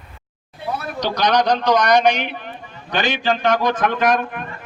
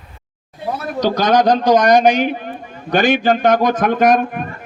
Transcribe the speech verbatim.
तो काला धन तो आया नहीं, गरीब जनता को छलकर